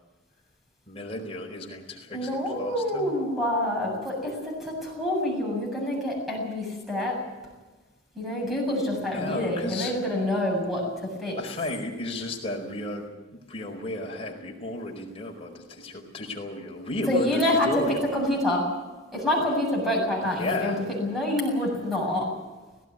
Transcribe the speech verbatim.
millennial is going to fix no, it faster. No, but it's the tutorial. You're going to get every step. You know, Google's just like yeah, reading. You're never going to know what to fix. I think it's just that we are we are way ahead. We already know about the tutorial. We so you know how to fix a computer? If my computer broke right now, yeah. you'd be able to fix it. No, you would not.